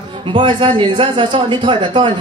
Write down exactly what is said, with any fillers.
บอยซาหนินซาซาซอนี่ถอยแต่ต้อย